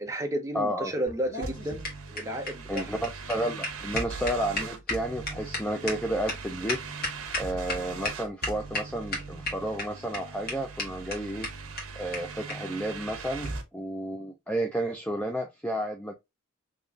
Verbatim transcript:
الحاجة دي اه منتشرة دلوقتي جدا، والعائد ان بتاعها. انا اشتغل ان انا اشتغل على النت، يعني بحيث ان انا كده كده قاعد في البيت. آه مثلا في وقت مثلا فراغ مثلا او حاجه، كنا جاي ايه، آه فاتح اللاب مثلا، وايا كان الشغلانه فيها عائد مادي